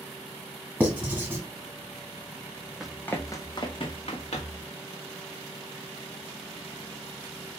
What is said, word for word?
(no speech)